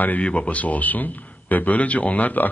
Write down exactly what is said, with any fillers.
manevi babası olsun ve böylece onlar da